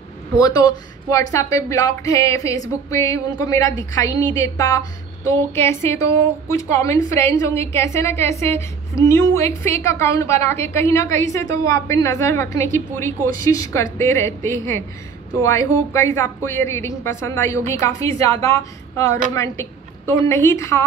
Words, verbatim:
वो तो व्हाट्सएप पे ब्लॉक्ड है, फेसबुक पे उनको मेरा दिखाई नहीं देता, तो कैसे, तो कुछ कॉमन फ्रेंड्स होंगे, कैसे ना कैसे न्यू एक फेक अकाउंट बना के कहीं ना कहीं से तो वो आप पे नज़र रखने की पूरी कोशिश करते रहते हैं। तो आई होप गाइस आपको ये रीडिंग पसंद आई होगी। काफ़ी ज़्यादा रोमांटिक तो नहीं था,